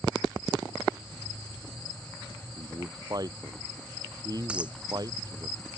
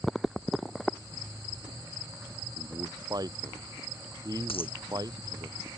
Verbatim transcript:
would fight him. He would fight to the